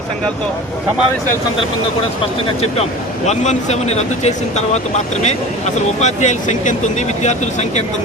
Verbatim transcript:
సంఘాలతో సమావేశాల సందర్భంగా కూడా స్పష్టంగా చెప్పాం. వన్ వన్ సెవెన్ రద్దు చేసిన తర్వాత మాత్రమే అసలు ఉపాధ్యాయుల సంఖ్య ఎంత ఉంది, విద్యార్థుల సంఖ్య ఎంత ఉంది